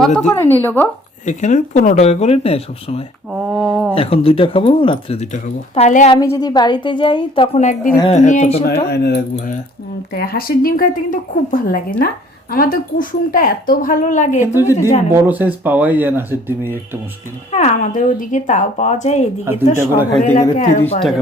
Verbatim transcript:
কত করে নিল গো? এখানে পনেরো টাকা করে নেয় সব সময়। ও এখন দুইটা খাবো, রাত্রে দুইটা খাবো। তাহলে আমি যদি বাড়িতে যাই তখন একদিন নিয়ে এসো তো, আইনে রাখবো। হ্যাঁ তাই হাঁসের ডিম খেতে কিন্তু খুব ভালো লাগে না? আমার তো কুসুমটা এত ভালো লাগে। তুমি তো জানো বড় সাইজ পাওয়াই যায় না হাঁসের ডিমে, একটা মুশকিল। হ্যাঁ আমাদের ওদিকে তাও পাওয়া যায়, এদিকে তো শহরে লাগে তিরিশ টাকা।